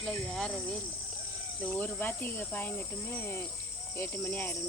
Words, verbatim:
ஏறவே இல்லை. இந்த ஒரு பாத்திக்கு பாயங்கட்டுமே எட்டு மணி ஆகிடும்.